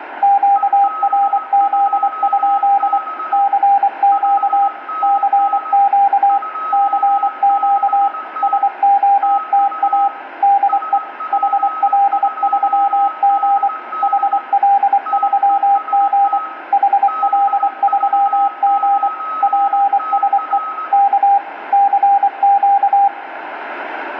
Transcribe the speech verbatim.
(no speech)